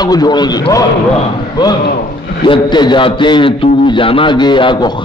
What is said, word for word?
को जोड़ोगी। जगते जाते हैं तू भी जाना गया को